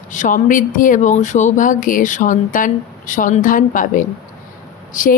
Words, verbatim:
সমৃদ্ধি এবং সৌভাগ্যের সন্তান সন্ধান পাবেন। সেই